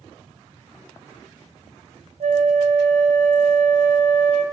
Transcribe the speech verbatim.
(no speech)